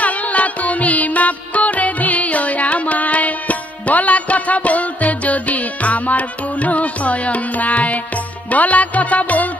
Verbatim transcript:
আল্লাহ তুমি মাফ করে দিও আমায়, বলা কথা বলতে যদি আমার কোনো হয় অন্যায়, বলা কথা বলতে